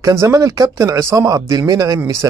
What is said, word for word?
كان زمان الكابتن عصام عبد المنعم